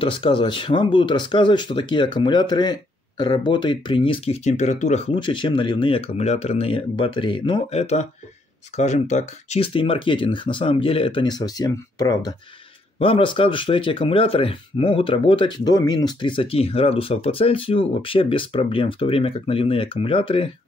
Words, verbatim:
рассказывать? Вам будут рассказывать, что такие аккумуляторы работают при низких температурах лучше, чем наливные аккумуляторные батареи. Но это, скажем так, чистый маркетинг. На самом деле это не совсем правда. Вам рассказывают, что эти аккумуляторы могут работать до минус тридцати градусов по Цельсию вообще без проблем. В то время как наливные аккумуляторы